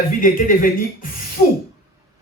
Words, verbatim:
David était devenu fou.